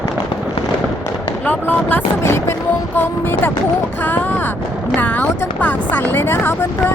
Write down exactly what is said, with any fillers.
รอบๆรัศมีเป็นวงกลมมีแต่พลุค่ะหนาวจนปากสั่นเลยนะคะเพื่อนๆ